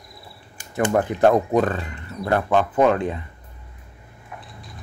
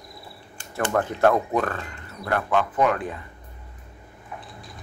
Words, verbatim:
Coba kita ukur berapa volt dia.